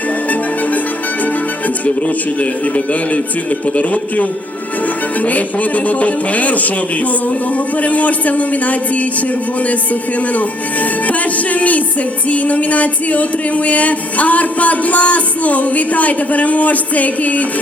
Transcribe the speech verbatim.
Після вручення і медалі, і цінних подарунків переходимо до першого місця. Головного переможця в номінації «Червоне сухе вино». Перше місце в цій номінації отримує Арпад Ласлов. Вітайте переможця, який